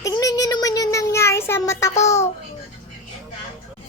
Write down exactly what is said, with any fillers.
Tingnan niyo naman yung nangyari sa mata ko.